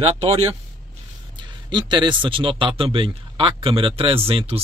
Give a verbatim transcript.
giratória. Interessante notar também a câmera trezentos